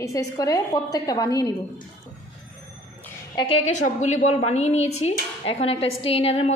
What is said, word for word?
এই সাইজ করে প্রত্যেকটা বানিয়ে নিব। একে একে সবগুলি বল বানিয়ে নিয়েছি। এখন একটা স্টেইনারের